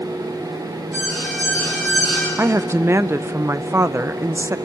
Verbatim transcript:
I have demanded from my father in